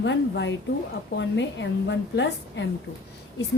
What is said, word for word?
One Y two upon में M one plus M to. इसमें